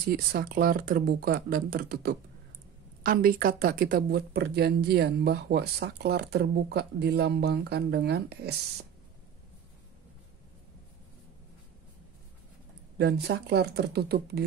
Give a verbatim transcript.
saklar terbuka dan tertutup. Andai kata kita buat perjanjian bahwa saklar terbuka dilambangkan dengan S dan saklar tertutup